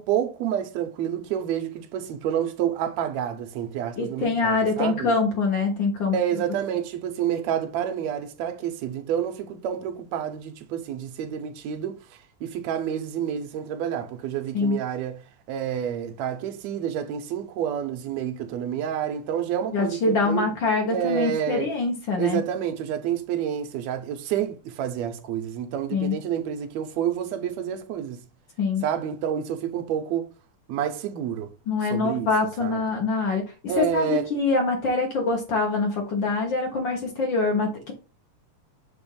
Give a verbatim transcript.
pouco mais tranquilo, que eu vejo que, tipo assim, que eu não estou apagado, assim, entre aspas, E no tem mercado, área, tem sabe? campo, né? Tem campo. É, exatamente, tipo assim, o mercado para a minha área está aquecido. Então eu não fico tão preocupado de, tipo assim, de ser demitido e ficar meses e meses sem trabalhar, porque eu já vi que minha Sim. área é, tá aquecida, já tem cinco anos e meio que eu tô na minha área, então já é uma Já coisa que te eu dá uma tenho. carga também de é, experiência, né? Exatamente, eu já tenho experiência, eu já eu sei fazer as coisas. Então, Sim, independente da empresa que eu for, eu vou saber fazer as coisas, sim. sabe? Então, isso eu fico um pouco mais seguro Não é sobre isso, novato sabe? na, na área. E você sabe É, que a matéria que eu gostava na faculdade era comércio exterior, mate- que